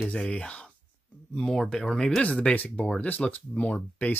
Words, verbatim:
is a more, or maybe this is the basic board. This looks more basic.